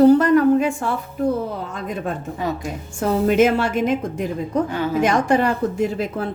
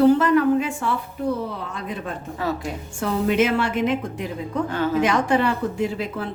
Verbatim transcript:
ತುಂಬಾ ನಮಗೆ soft ಆಗಿರಬಾರ್ದು. Okay. So medium ಆಗಿನೇ ಕುದ್ದಿರಬೇಕು. ಇದು ಯಾವ ತರ ಕುದ್ದಿರಬೇಕು ಅಂತ